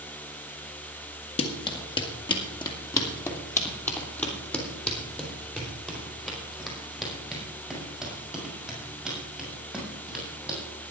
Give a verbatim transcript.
(no speech)